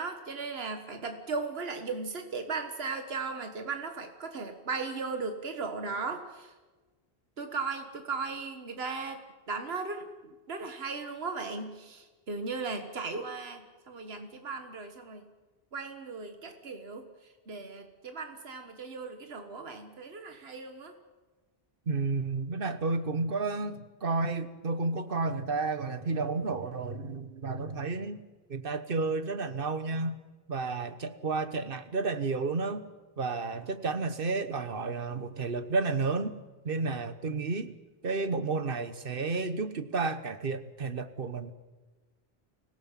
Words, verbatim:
đó, cho nên là phải tập trung với lại dùng sức chạy banh sao cho mà chạy banh nó phải có thể bay vô được cái rổ đó. Tôi coi tôi coi người ta đánh nó rất rất là hay luôn á bạn, kiểu như là chạy qua xong rồi giành trái banh rồi xong rồi quay người các kiểu để trái banh sao mà cho vô được cái rổ á bạn, thấy rất là hay luôn á. Ừm, với lại tôi cũng có coi tôi cũng có coi người ta gọi là thi đấu bóng rổ rồi, và tôi thấy người ta chơi rất là lâu nha, và chạy qua chạy lại rất là nhiều luôn đó, và chắc chắn là sẽ đòi hỏi à, một thể lực rất là lớn, nên là tôi nghĩ cái bộ môn này sẽ giúp chúng ta cải thiện thể lực của mình.